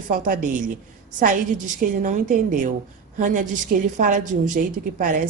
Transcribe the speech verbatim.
falta dele. Said diz que ele não entendeu. Hanya diz que ele fala de um jeito que parece